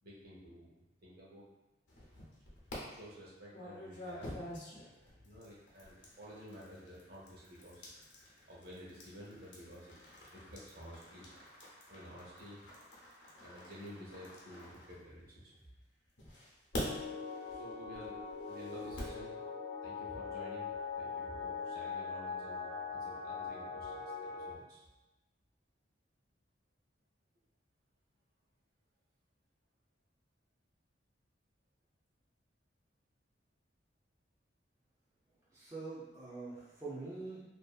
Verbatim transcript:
big thing to think about. Shows respect Water and drop faster. you know like and apology matters uh, not just because of when it is given, but because it reflects honesty. When honesty and genuine desire to protect the relationship. So we are at the end of the session. Thank you for joining. Thank you for sharing your knowledge and answer- answering the questions. Thank you so much. So uh, for me,